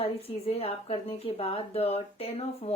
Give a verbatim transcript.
सारी चीजें आप करने के बाद टेन ऑफ